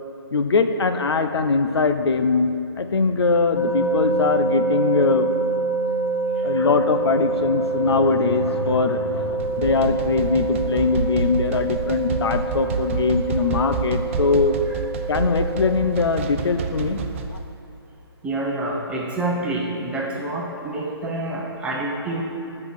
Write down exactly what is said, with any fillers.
You get an act and inside them. I think uh, the peoples are getting uh, a lot of addictions nowadays for they are crazy to playing a game. There are different types of uh, games in the market. So can you explain in the details to me? Yeah, yeah, exactly. That's what makes the addictive